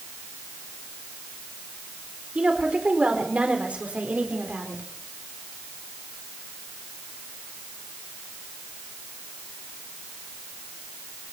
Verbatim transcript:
You know perfectly well that none of us will say anything about it.